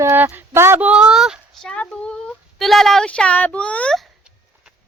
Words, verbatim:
बाबू शाबू तुला लावू शाबू